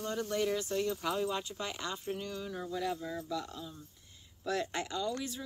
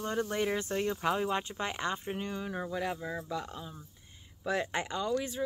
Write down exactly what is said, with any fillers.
Loaded later, so you'll probably watch it by afternoon or whatever. But um, but I always